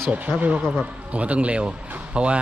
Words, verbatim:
สดถ้าเป็นว่าก็แบบโอ้ต้องเร็วเพราะว่า